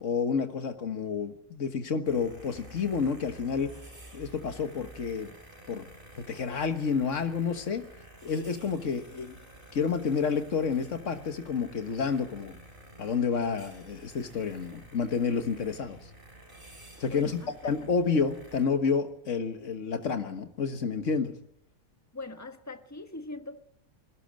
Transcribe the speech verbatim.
o una cosa como de ficción, pero positivo, ¿no? Que al final esto pasó porque, por proteger a alguien o algo, no sé. Es, es como que quiero mantener al lector en esta parte así como que dudando, como a dónde va esta historia, ¿no? Mantenerlos interesados. O sea, que no sea tan obvio, tan obvio el, el, la trama, ¿no? No sé si me entiendes. Bueno, hasta aquí sí siento